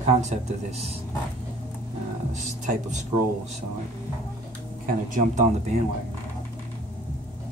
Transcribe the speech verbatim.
concept of this, uh, this type of scroll, so I kind of jumped on the bandwagon.